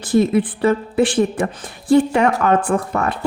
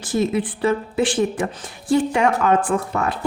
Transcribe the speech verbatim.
iki, üç, dörd, beş, yeddi. yeddi dənə ardıcılıq var.